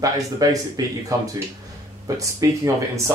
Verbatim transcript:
That is the basic beat you come to. But speaking of it in such